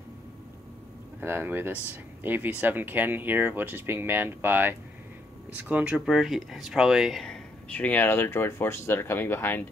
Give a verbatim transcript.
And then with this A V seven cannon here, which is being manned by this clone trooper. He, he's probably shooting at other droid forces that are coming behind